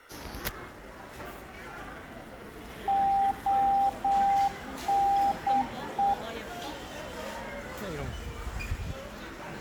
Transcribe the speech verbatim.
이런 거.